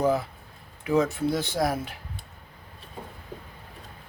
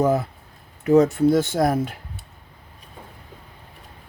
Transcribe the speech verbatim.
uh, do it from this end.